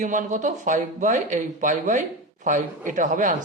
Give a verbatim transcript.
মান কত? Five by এই পাই বাই ফাইভ, এটা হবে আনসার।